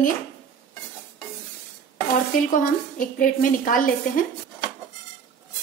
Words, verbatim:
और तिल को हम एक प्लेट में निकाल लेते हैं।